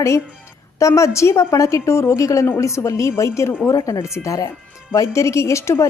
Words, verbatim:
ಮಾಡಿ ತಮ್ಮ ಜೀವ ಪಣಕ್ಕಿಟ್ಟು ರೋಗಿಗಳನ್ನು ಉಳಿಸುವಲ್ಲಿ ವೈದ್ಯರು ಹೋರಾಟ ನಡೆಸಿದ್ದಾರೆ. ವೈದ್ಯರಿಗೆ ಎಷ್ಟು ಬಾರಿ